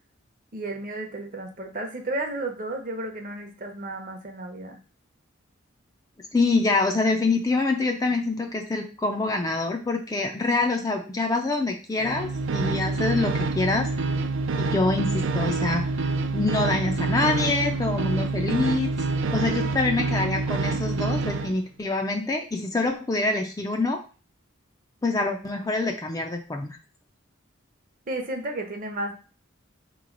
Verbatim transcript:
y el miedo de teletransportar. Si tuvieras esos dos, yo creo que no necesitas nada más en la vida. Sí, ya, o sea, definitivamente yo también siento que es el combo ganador, porque real, o sea, ya vas a donde quieras y haces lo que quieras. Y yo insisto, o sea, no dañas a nadie, todo el mundo feliz. O sea, yo también me quedaría con esos dos, definitivamente. Y si solo pudiera elegir uno, pues a lo mejor el de cambiar de forma. Sí, siento que tiene más